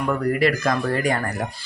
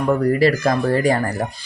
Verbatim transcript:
Video എടുക്കാൻ പേടിയാണല്ലോ.